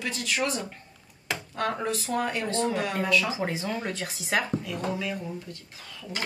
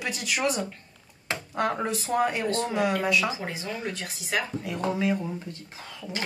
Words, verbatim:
Petite chose, hein, le soin Hérôme machin. Pour les ongles, durcisseur. Hérôme, Hérôme, petit.